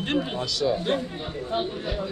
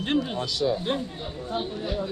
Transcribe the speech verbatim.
맛있어요.